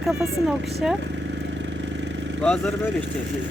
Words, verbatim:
Kafasını okşa. Bazıları böyle işte.